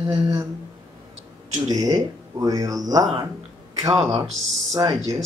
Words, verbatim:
Um, today we will learn colors, sizes,